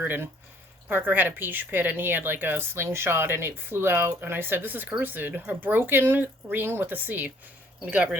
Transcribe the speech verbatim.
and Parker had a peach pit, and he had like a slingshot, and it flew out, and I said, this is cursed. A broken ring with a C. We got rid of